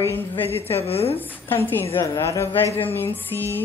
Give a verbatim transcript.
Vegetables contains a lot of vitamin C,